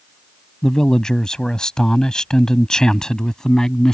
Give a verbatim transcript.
The villagers were astonished and enchanted with the magnificence